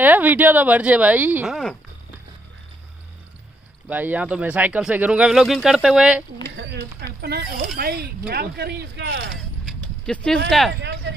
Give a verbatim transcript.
ए video तो बढ़ जाए भाई। हाँ। भाई यहाँ तो मैं साइकिल से गिरूंगा व्लॉगिंग करते हुए। अपना ओ भाई ख्याल करिए इसका। किस चीज का?